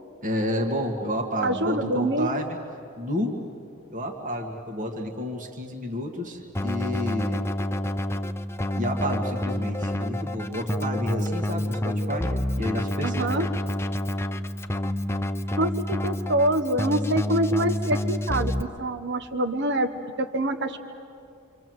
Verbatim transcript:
É, bom, eu apago, Ajuda boto para com dormir? timer nu, eu apago. Eu boto ali com uns quinze minutos e, e apago simplesmente. Aí de boa, boto um timer assim, sabe, no Spotify, e aí deixo perfeito. Aham. Nossa, que gostoso. Eu não sei como é que vai ser aqui em casa. Tem que ser uma chuva bem leve, porque eu tenho uma cachorra